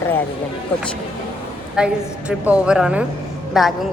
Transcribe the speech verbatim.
യാത്രയായിരിക്കും Kochi. Trip ഓവറാണ്. ബാഗും